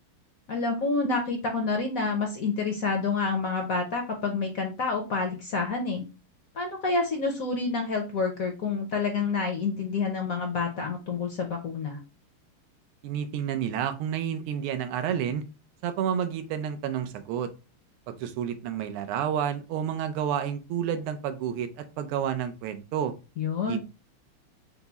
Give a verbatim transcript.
Alam mo, nakita ko na rin na mas interesado nga ang mga bata kapag may kanta o paligsahan eh. Paano kaya sinusuri ng health worker kung talagang naiintindihan ng mga bata ang tungkol sa bakuna? Tinitingnan nila kung naiintindihan ng aralin sa pamamagitan ng tanong-sagot, pagsusulit ng may larawan o mga gawaing tulad ng pagguhit at paggawa ng kwento. Yun.